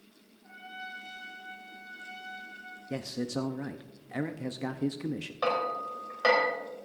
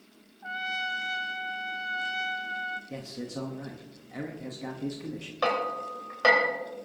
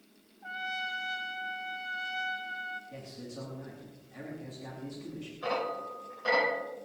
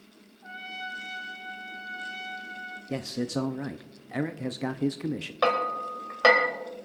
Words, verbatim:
Yes, it's all right. Eric has got his commission.